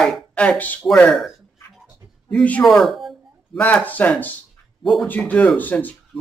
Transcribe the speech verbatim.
x squared. Use your math sense. What would you do since